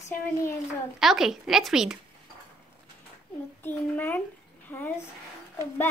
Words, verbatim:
Seven years old. Okay, let's read. The Tin Man has a bag.